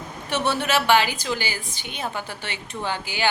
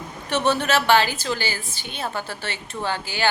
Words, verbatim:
তো বন্ধুরা বাড়ি চলে এসেছি আপাতত একটু আগে।